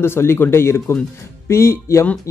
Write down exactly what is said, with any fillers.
சொல்லிக்கொண்டே இருக்கும். B M